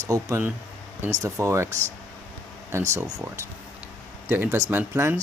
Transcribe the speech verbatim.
Open, InstaForex, and so forth. Their investment plans